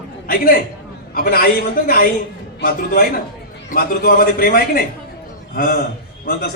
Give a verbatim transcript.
आहे की नाही? आपण आई म्हणतो ना, आई मातृत्व आहे ना, मातृत्वामध्ये प्रेम आहे की नाही? हा, मग